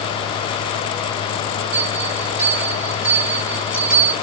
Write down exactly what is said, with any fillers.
(no speech)